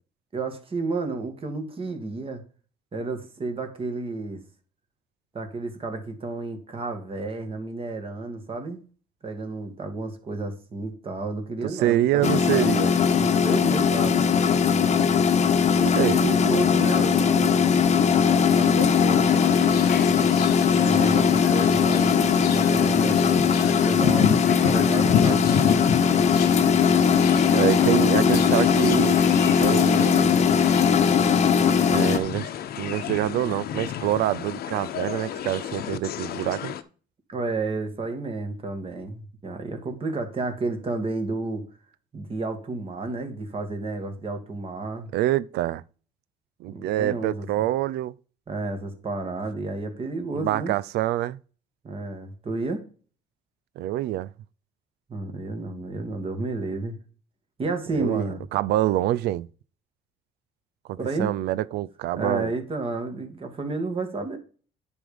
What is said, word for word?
Eu acho que, mano, o que eu não queria era ser daqueles, daqueles caras que estão em caverna, minerando, sabe? Pegando algumas coisas assim e tal. Eu não Tu queria, não. Eu seria ou não ficava seria? eu tentava. Ei, não, não sei, mas é, ia dar uma pegada na vida. É, tem aquele cara que não é investi- investigador não, como é explorador de caverna, né? Que os caras sempre dentro dos buracos. É, isso aí mesmo também. E aí é complicado. Tem aquele também do de alto mar, né? De fazer negócio de alto mar. Eita, é Tem uns assim. petróleo, É, essas paradas. E aí é perigoso, né? embarcação, né? É, tu ia? Eu ia. Não, não ia não, não ia não, Deus me livre. E assim, Eu ia. O mano. cabo é longe, hein? Aconteceu uma Oi? merda com o cabo. É, então, a família não vai saber.